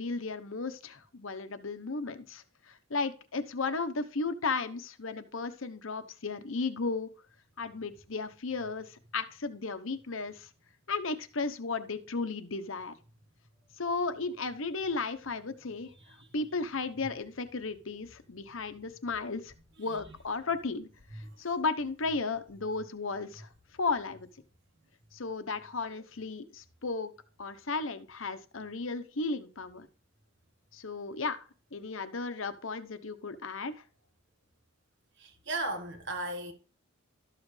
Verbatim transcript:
reveal their most vulnerable moments. Like it's one of the few times when a person drops their ego, admits their fears, accept their weakness, and express what they truly desire. So, in everyday life, I would say people hide their insecurities behind the smiles, work, or routine. So, but in prayer, those walls fall, I would say. So, that honestly spoke or silent has a real healing power. So, yeah, any other uh, points that you could add? Yeah, um, I